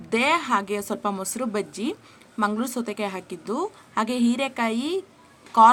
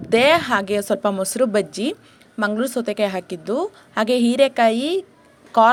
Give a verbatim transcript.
ಮುದ್ದೆ, ಹಾಗೆ ಸ್ವಲ್ಪ ಮೊಸರು ಬಜ್ಜಿ, ಮಂಗಳೂರು ಸೌತೆಕಾಯಿ ಹಾಕಿದ್ದು, ಹಾಗೆ ಹೀರೆಕಾಯಿ